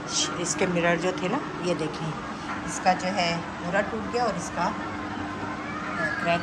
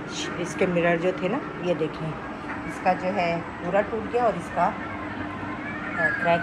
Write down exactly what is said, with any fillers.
इसके मिरर जो थे ना, ये देखें, इसका जो है पूरा टूट गया और इसका क्रैक